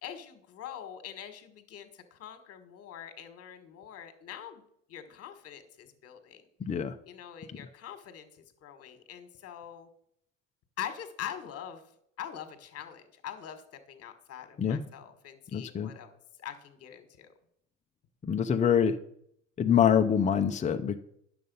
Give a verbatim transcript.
as you grow and as you begin to conquer more and learn more, now your confidence is building, Yeah. you know, and your confidence is growing. And so I just I love I love a challenge. I love stepping outside of Yeah, myself and that's seeing good. what else I can get into. That's a very admirable mindset